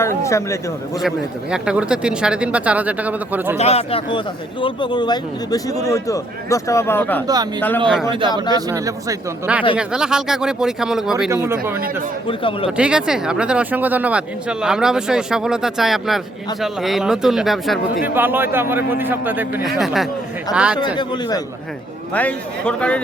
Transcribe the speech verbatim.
হিসাব মিলাইতে হবে, হিসাব মিলাইতে হবে। একটা গরুতে তিন সাড়ে তিন বা চার হাজার টাকার মতো খরচ হচ্ছে। খরচ আছে, একটু অল্প গরু ভাই, যদি বেশি গরু হইতো দশটা বা বারোটা তাহলে বেশি নিলে পোষাইতো না। ঠিক আছে, তাহলে হালকা করে পরীক্ষামূলকভাবে পরীক্ষামূলক। ঠিক আছে, আপনাদের অসংখ্য ধন্যবাদ। আমরা অবশ্যই সফলতা চাই আপনার এই নতুন ব্যবসার প্রতি। ভালো হয়তো আমার প্রতি সপ্তাহে দেখবেন ইনশাআল্লাহ। আচ্ছা বলি ভাই, ভাই সরকারের